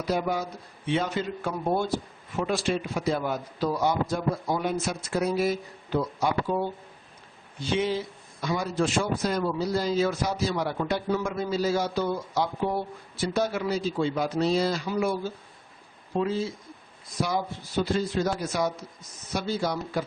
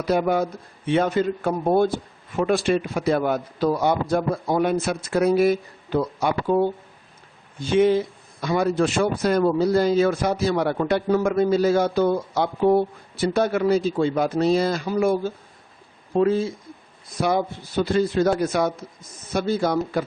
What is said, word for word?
फतेहाबाद या फिर compose photostat Fatehabad. तो आप जब ऑनलाइन सर्च करेंगे तो आपको ये हमारी जो शॉप्स हैं वो मिल जाएंगे और साथ ही हमारा कॉन्टैक्ट नंबर भी मिलेगा। तो आपको चिंता करने की कोई बात नहीं है, हम लोग पूरी साफ सुथरी सुविधा के साथ सभी काम करते